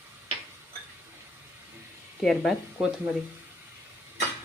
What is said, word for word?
ત્યારબાદ કોથમરી.